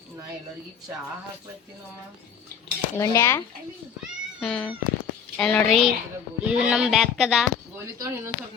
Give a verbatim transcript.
ನಾ ಎಲ್ಲರಿಗೆ ಚಹಾ ಹಾಕ್ಬೇಕು ಗಂಡ್ಯಾ ಹ್ಮ್ ನೋಡ್ರಿ ಇದು ನಮ್ಮ ಬ್ಯಾಗ್ ಅದ ಗೋಲಿ ತೊಗೊಂಡು ಇನ್ನೊಂದು ಸ್ವಲ್ಪ